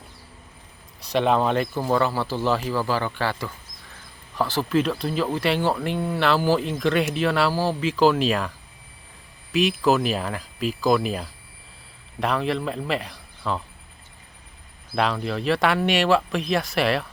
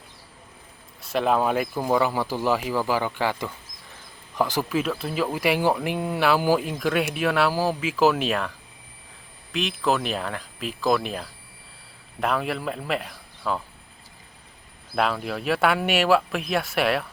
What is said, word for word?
Assalamualaikum warahmatullahi wabarakatuh. Hak Supi dok tunjuk we tengok ni nama Inggeris dia nama Bikonia. Bikonia nah, Bikonia. Daun dia lemak-lemak. Ha. Daun dia dia tani buat perhiasan ya.